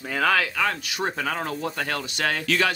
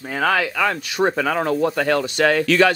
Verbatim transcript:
Man, I, I'm tripping. I don't know what the hell to say. You guys